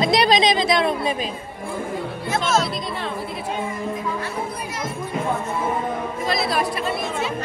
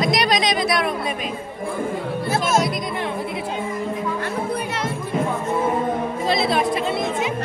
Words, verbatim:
Never, never, never, never. चलो इधर ना, इधर चलो। तुम्हारे दस টাকা নিয়েছে।